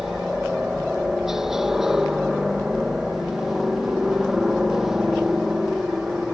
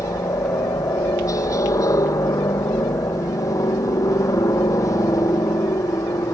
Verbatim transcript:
(no speech)